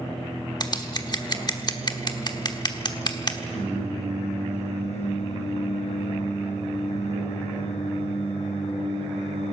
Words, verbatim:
(no speech)